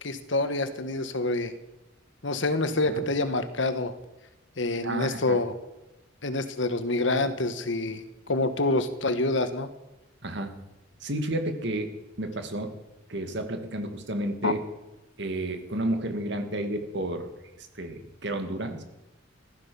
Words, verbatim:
¿Qué historia has tenido sobre, no sé, una historia que te haya marcado en Ah, ajá, esto, en esto de los migrantes y cómo tú los tú ayudas, ¿no? ajá. Sí, fíjate que me pasó que estaba platicando justamente eh, con una mujer migrante ahí de por, este, que era Honduras.